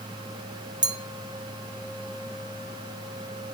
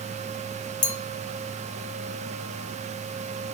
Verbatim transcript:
(no speech)